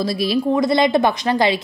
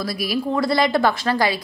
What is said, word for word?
തോന്നുകയും കൂടുതലായിട്ട് ഭക്ഷണം കഴിക്കും